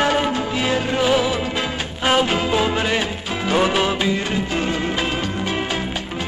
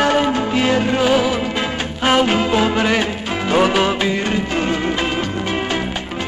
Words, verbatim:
Al entierro a un pobre todo virtud.